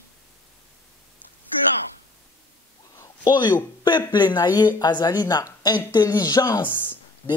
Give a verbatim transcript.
Oyo peuple na ye azali na intelligence de